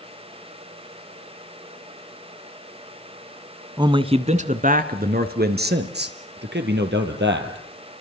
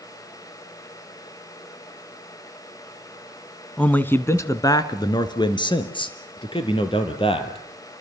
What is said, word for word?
Only he'd been to the back of the North Wind since, there could be no doubt of that.